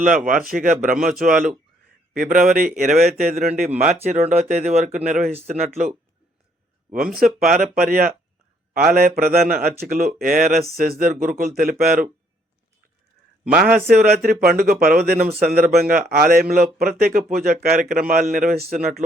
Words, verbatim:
వార్షిక బ్రహ్మోత్సవాలు ఫిబ్రవరి ఇరవై తేదీ నుండి మార్చి రెండవ తేదీ వరకు నిర్వహిస్తున్నట్లు వంశ పారపర్య ఆలయ ప్రధాన అర్చకులు ఏఆర్ఎస్ శశిధర్ గురుకుల్ తెలిపారు. మహాశివరాత్రి పండుగ పర్వదినం సందర్భంగా ఆలయంలో ప్రత్యేక పూజా కార్యక్రమాలు నిర్వహిస్తున్నట్లు